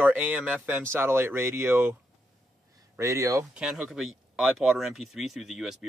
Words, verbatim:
our A M F M satellite radio, radio, can't hook up an iPod or M P three through the U S B